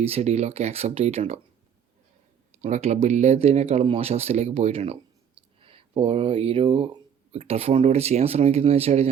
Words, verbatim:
B C ഡിയിലൊക്കെ accept ചെയ്തിട്ടുണ്ടാവും. നമ്മുടെ club ഇല്ലാത്തതിനേക്കാളും മോശം അവസ്ഥയിലേക്ക് പോയിട്ടുണ്ടാവും. അപ്പോൾ ഈ ഒരു വിക്ടർ ഫോണ്ട് ഇവിടെ ചെയ്യാൻ ശ്രമിക്കുന്നതെന്ന് വെച്ചാൽ